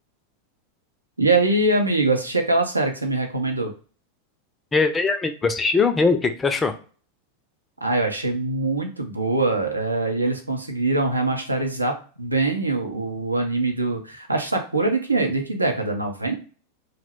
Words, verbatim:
E aí, amigo, assisti aquela série que você me recomendou. E aí, amigo, assistiu? E aí, o que que você achou? Ah, eu achei muito boa. Eh, e eles conseguiram remasterizar bem o, o anime do. A Sakura de que, de que década? noventa?